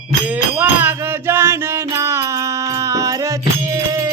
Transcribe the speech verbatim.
देवा गजानना आरती